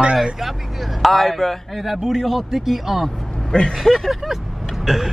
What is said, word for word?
Alright. Got me good. Alright, bro. Hey, that booty hole thicky on. Uh.